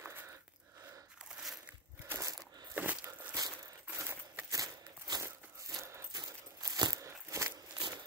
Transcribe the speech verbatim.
(no speech)